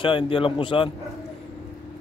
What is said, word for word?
siya, hindi alam kung saan.